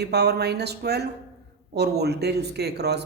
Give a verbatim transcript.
की power minus twelve और voltage उसके अक्रॉस